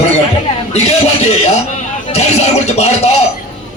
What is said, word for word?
నీకే పార్టీ అయ్యా? జగన్ సార్ గురించి మాడతా